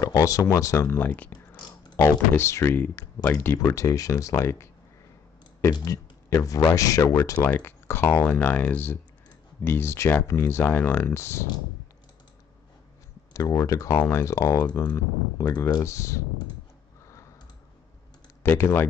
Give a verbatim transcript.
I also want some like alt history, like deportations, like if if Russia were to like colonize these Japanese islands, they were to colonize all of them like this, they could like